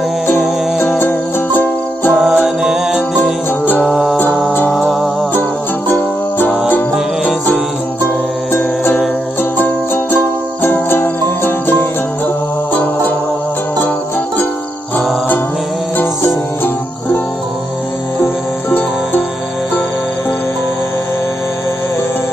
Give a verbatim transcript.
unending love, amazing grace, unending love, amazing grace.